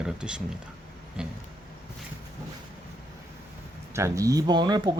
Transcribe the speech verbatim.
이런 뜻입니다. 예. 자, 이 번을 뽑으